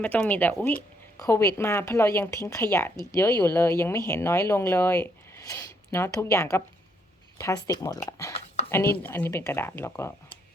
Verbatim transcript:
ไม่ต้องมีแต่อุ๊ยโควิดมาเพราะเรายังทิ้งขยะอีกเยอะอยู่เลยยังไม่เห็นน้อยลงเลยเนาะทุกอย่างก็พลาสติกหมดละอันนี้อันนี้เป็นกระดาษแล้วก็